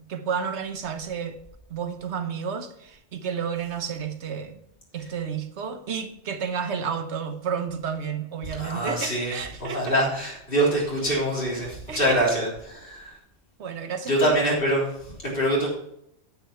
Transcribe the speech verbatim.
que puedan organizarse vos y tus amigos y que logren hacer este, este disco y que tengas el auto pronto también, obviamente. Ah, sí, ojalá Dios te escuche, como se dice. Muchas gracias. Bueno, gracias. Yo también espero, espero que tú